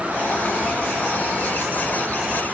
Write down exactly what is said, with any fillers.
(no speech)